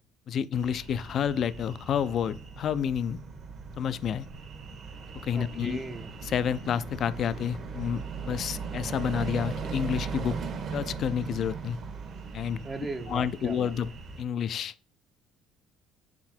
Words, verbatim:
मुझे इंग्लिश के हर लेटर, हर वर्ड, हर मीनिंग समझ में आए। तो कहीं न ओके। कहीं सेवंथ क्लास तक आते-आते उम, बस ऐसा बना दिया कि इंग्लिश की बुक टच करने की ज़रूरत नहीं एंड अरे वाह! वांट क्या ओवर बात! The English.